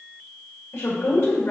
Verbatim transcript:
You're going to the